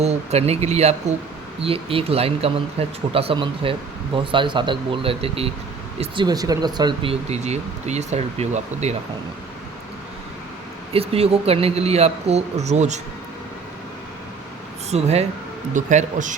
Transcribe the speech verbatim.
तो करने के लिए आपको ये एक लाइन का मंत्र है, छोटा सा मंत्र है। बहुत सारे साधक बोल रहे थे कि स्त्री वशीकरण का सरल प्रयोग दीजिए, तो ये सरल प्रयोग आपको दे रहा हूँ मैं। इस प्रयोग को करने के लिए आपको रोज़ सुबह, दोपहर और